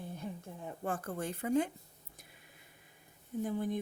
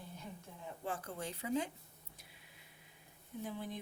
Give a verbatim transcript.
and uh, walk away from it. And then when you